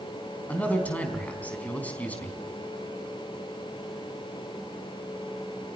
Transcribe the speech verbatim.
Another time perhaps, if you'll excuse me.